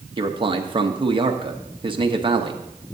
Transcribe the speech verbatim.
He replied, "From Puiarca, his native valley.